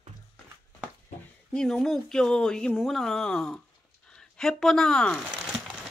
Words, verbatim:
니 너무 웃겨. 이게 뭐나? 햇번아.